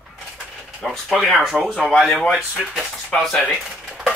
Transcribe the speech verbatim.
Donc, c'est pas grand-chose. On va aller voir tout de suite ce qui se passe avec.